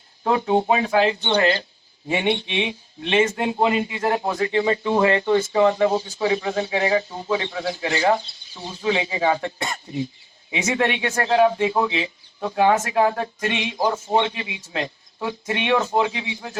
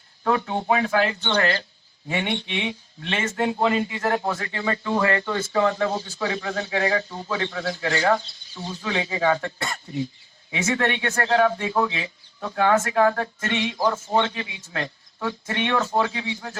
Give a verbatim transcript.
तो two point five जो है यानी कि लेस देन कौन इंटीजर है, पॉजिटिव में टू है, तो इसका मतलब वो किसको रिप्रेजेंट करेगा, टू को रिप्रेजेंट करेगा, टू से लेके कहाँ तक थ्री। इसी तरीके से अगर आप देखोगे तो कहाँ से कहाँ तक थ्री और फोर के बीच में, तो थ्री और फोर के बीच में